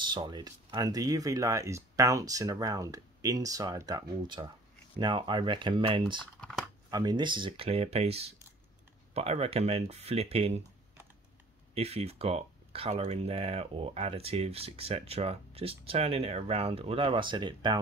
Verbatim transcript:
solid, and the U V light is bouncing around inside that water. Now I recommend, I mean this is a clear piece, but I recommend flipping if you've got colour in there or additives, etc. Just turning it around. Although I said it bounced